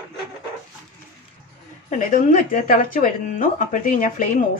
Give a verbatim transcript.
ഇതൊന്ന് തിളച്ച് വരുന്നു. അപ്പോഴത്തേക്കും ഞാൻ ഫ്ലെയിം ഓഫ്